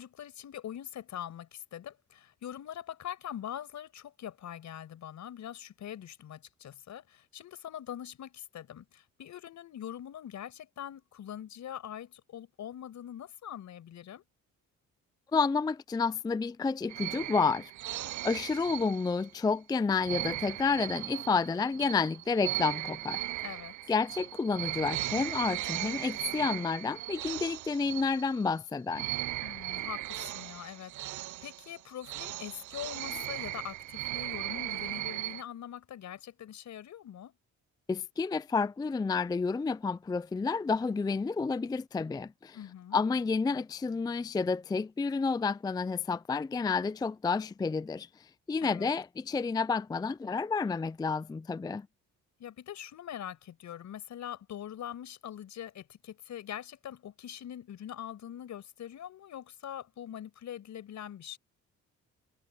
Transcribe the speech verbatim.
Çocuklar için bir oyun seti almak istedim. Yorumlara bakarken bazıları çok yapay geldi bana. Biraz şüpheye düştüm açıkçası. Şimdi sana danışmak istedim. Bir ürünün yorumunun gerçekten kullanıcıya ait olup olmadığını nasıl anlayabilirim? Bunu anlamak için aslında birkaç ipucu var. Aşırı olumlu, çok genel ya da tekrar eden ifadeler genellikle reklam kokar. Evet. Gerçek kullanıcılar hem artı hem eksi yanlardan ve gündelik deneyimlerden bahseder. Hmm, haklısın ya, evet. Peki profilin eski olması ya da aktifliği yorumun güvenilirliğini anlamakta gerçekten işe yarıyor mu? Eski ve farklı ürünlerde yorum yapan profiller daha güvenilir olabilir tabii. Hı hı. Ama yeni açılmış ya da tek bir ürüne odaklanan hesaplar genelde çok daha şüphelidir. Yine Evet. de içeriğine bakmadan karar vermemek lazım tabii. Ya, bir de şunu merak ediyorum. Mesela doğrulanmış alıcı etiketi gerçekten o kişinin ürünü aldığını gösteriyor mu yoksa bu manipüle edilebilen bir şey?